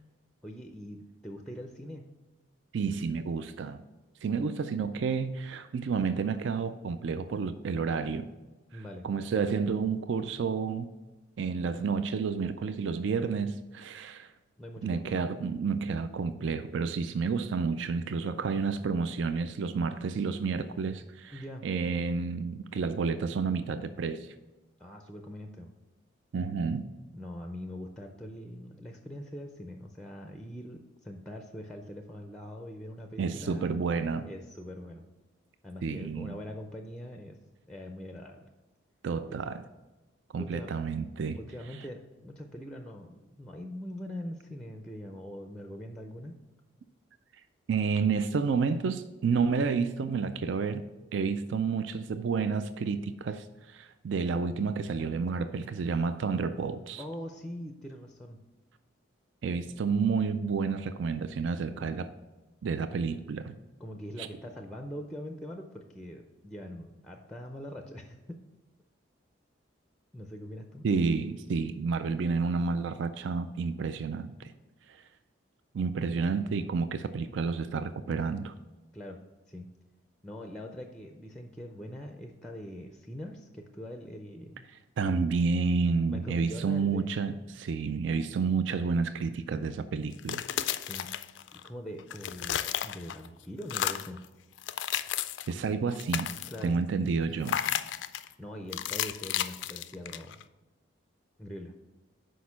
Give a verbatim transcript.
Oye, ¿y te gusta ir al cine? Sí, sí me gusta. Sí me gusta, sino que últimamente me ha quedado complejo por lo- el horario. Vale. Como estoy haciendo un curso en las noches, los miércoles y los viernes, No hay mucho me tiempo. queda, me queda complejo. Pero sí, sí me gusta mucho. Incluso acá hay unas promociones los martes y los miércoles Ya. en que las boletas son a mitad de precio. Ah, súper conveniente. Ujú. No, a mí me gusta harto el- la experiencia del cine. O sea, ir, sentarse, dejar el teléfono al lado y ver una Es súper película buena. es súper bueno. Además que con una Sí, buena compañía es, es muy agradable. total, Última- completamente. Últimamente muchas películas no, no hay muy buenas en el cine, que digamos, o me recomienda alguna. En estos momentos no me la he visto, me la quiero ver. He visto muchas buenas críticas de la última que salió de Marvel que se llama Thunderbolts. Oh, sí, tienes razón. He visto muy buenas recomendaciones acerca de la, de esa película. Como que es la que está salvando últimamente Marvel porque llevan harta mala racha. No sé qué opinas tú. Sí, sí, Marvel viene en una mala racha impresionante. Impresionante y como que esa película los está recuperando. Claro, sí. No, la otra que dicen que es buena, esta de Sinners, que actúa el, el También Michael he B. visto Jordan, el de... muchas, sí, he visto muchas buenas críticas de esa película. Sí. Es como de, como de, de vampiro, me parece. Es algo así, tengo Claro. entendido yo. No, y el trailer se ve que una fotografía, pero increíble.